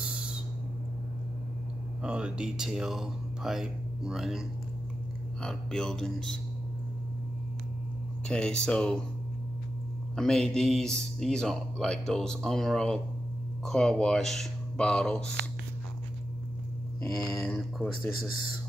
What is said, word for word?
all the detail pipe running out of buildings. Okay, so I made these. These are like those Emerald car wash bottles, and of course this is